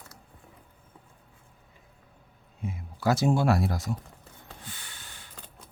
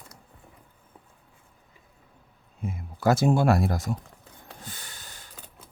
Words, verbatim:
예, 뭐 까진 건 아니라서